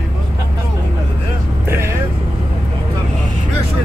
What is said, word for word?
ఉన్నది